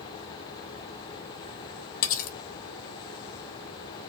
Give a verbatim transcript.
(no speech)